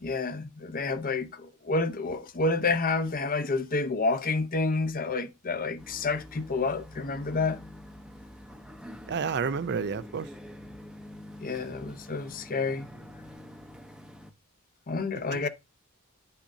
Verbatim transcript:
Yeah, they have like what did what did they have? They had like those big walking things that like that like sucked people up. Remember that? Yeah, yeah, I remember it. Yeah, of course. Yeah, that was so scary. I wonder like